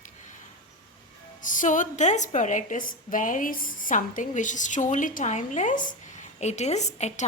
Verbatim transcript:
So this product is very something which is truly timeless. It is a